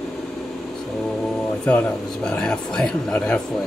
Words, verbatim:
So I thought I was about halfway. I'm not halfway.